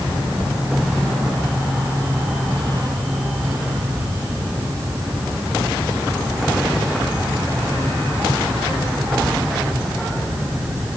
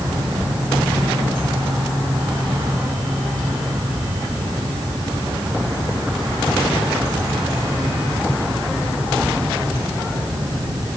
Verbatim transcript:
(no speech)